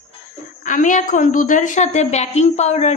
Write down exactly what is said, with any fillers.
আমি এখন দুধের সাথে বেকিং পাউডার